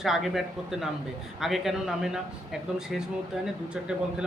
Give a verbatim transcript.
আগে ব্যাট করতে নামবে, আগে কেন নামে না, একদম শেষ মুহূর্তে এনে দু চারটে বল খেলে